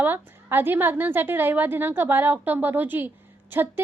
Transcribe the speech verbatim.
आधी मागण्यांसाठी रविवार दिनांक बारा ऑक्टोबर रोजी छत्तीस